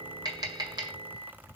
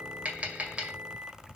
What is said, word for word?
(no speech)